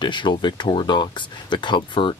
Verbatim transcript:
Additional Victorinox, the Comfort,